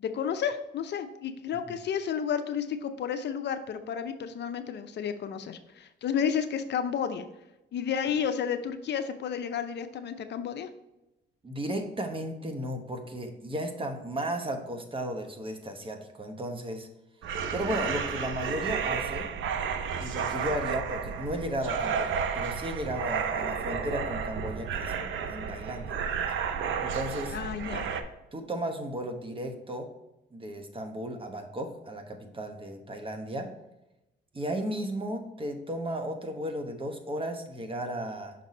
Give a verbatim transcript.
de conocer, no sé, y creo que sí es el lugar turístico por ese lugar, pero para mí personalmente me gustaría conocer. Entonces me dices que es Camboya, y de ahí, o sea, de Turquía se puede llegar directamente a Camboya. Directamente no, porque ya está más al costado del sudeste asiático, entonces... Pero bueno, lo que la mayoría hace, y lo que yo haría, porque no he llegado a Camboya, pero sí he llegado a, a la frontera con Camboya, que es en, en Tailandia. Entonces, ah, yeah. Tú tomas un vuelo directo de Estambul a Bangkok, a la capital de Tailandia, y ahí mismo te toma otro vuelo de dos horas llegar a